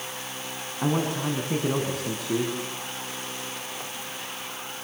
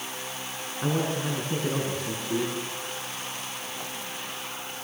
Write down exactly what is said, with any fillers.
I want to have a take it over some soup.